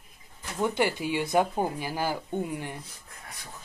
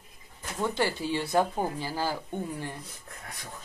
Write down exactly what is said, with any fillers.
Вот это ее запомни, она умная.